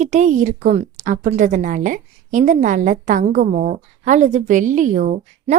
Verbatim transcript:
மாறிக்கிட்டே இருக்கும். அப்படின்றதுனால இந்த நாளில் தங்கமோ அல்லது வெள்ளியோ